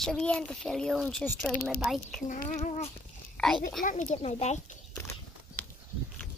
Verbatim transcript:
So the end of the video and just drive my bike now. Right. Let me get my bike.